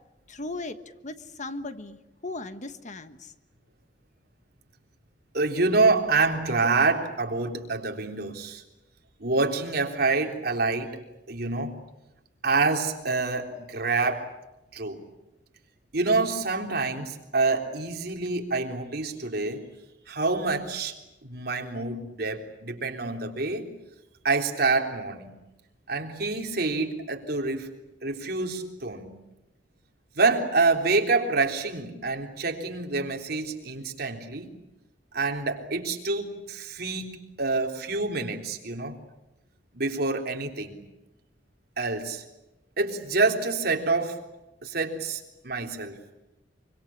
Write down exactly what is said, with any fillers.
through it with somebody who understands. Uh, you know, I'm glad about uh, the windows. Watching a fight, a light, you know, as a grab through. You know, sometimes uh, easily I notice today how much my mood de- depend on the way I start morning. And he said uh, to ref- refuse tone. When I wake up rushing and checking the message instantly, and it's took few, a few minutes, you know, before anything else. It's just a set of sets myself.